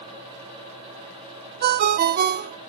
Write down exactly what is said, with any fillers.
(no speech)